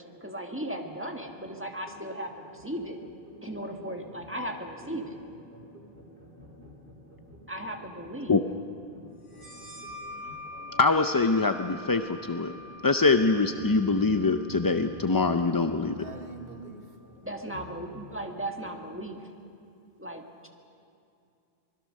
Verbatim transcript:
because like he had done it, but it's like I still have to receive it in order for it. Like I have to receive it. I have to believe. I would say you have to be faithful to it. Let's say if you you believe it today, tomorrow you don't believe it. That's not like that's not belief. Like